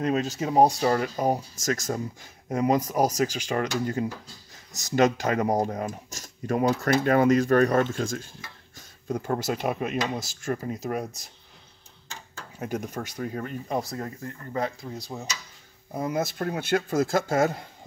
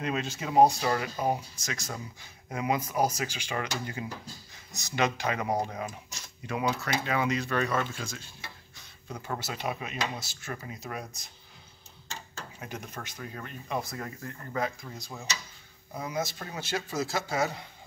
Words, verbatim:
Anyway, just get them all started, all six of them. And then once all six are started, then you can snug tie them all down. You don't want to crank down on these very hard because it, for the purpose I talked about, you don't want to strip any threads. I did the first three here, but you obviously got to get your back three as well. Um, that's pretty much it for the cut pad.